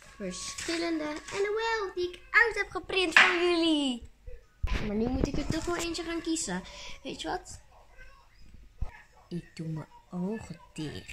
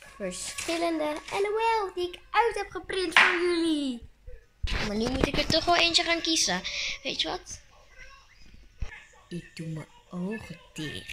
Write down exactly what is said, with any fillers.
verschillende L O L die ik uit heb geprint voor jullie. Maar nu moet ik er toch wel eentje gaan kiezen. Weet je wat? Ik doe mijn ogen dicht.